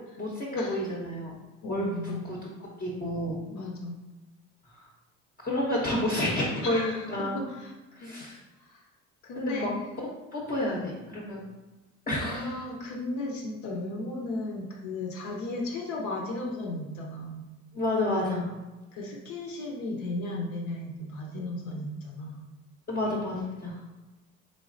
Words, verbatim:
못생겨 보이잖아요. 얼굴 붓고 두꺼 끼고. 맞아. 그러면 더 못생겨 보이니까. 그, 근데 막 뽀, 뽀뽀해야 돼. 그러면. 아, 근데 진짜 외모는 그 자기의 최저 마지노선이 있잖아. 맞아, 맞아. 그 스킨십이 되냐 안 되냐의 그 마지노선이 있잖아. 맞아, 맞아.